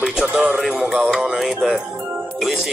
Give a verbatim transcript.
Bicho, te lo ritmo, cabrón, ¿viste?